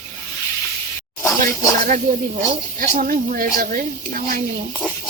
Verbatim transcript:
আবার একটু লাড়া দিয়ে দিব, এখনই হয়ে যাবে, নামাই নিব।